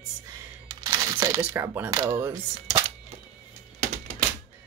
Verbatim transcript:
And so I just grabbed one of those.